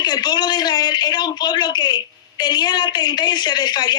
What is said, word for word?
que el pueblo de Israel era un pueblo que tenía la tendencia de fallar